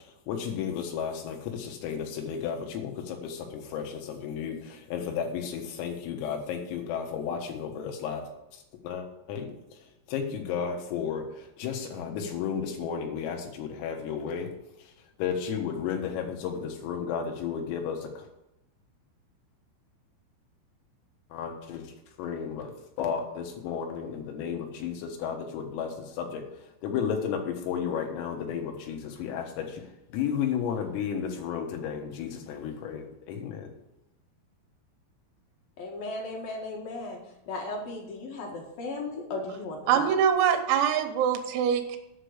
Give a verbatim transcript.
What you gave us last night could have sustained us today, God, but you woke us up to something fresh and something new. And for that, we say thank you, God. Thank you, God, for watching over us last night. Thank you, God, for just uh, this room this morning. We ask that you would have your way, that you would rid the heavens over this room, God, that you would give us a conscious stream of thought this morning in the name of Jesus, God, that you would bless the subject that we're lifting up before you right now in the name of Jesus. We ask that you be who you want to be in this room today. In Jesus' name we pray. Amen. Amen, amen, amen. Now, L B, do you have the family or do you want the Um, you know what? I will take